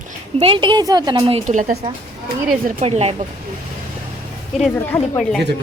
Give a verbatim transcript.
Belt घ्यायचा होता ना मग तुला तसा. इरेझर पडलाय बघ, इरेझर खाली पडलाय.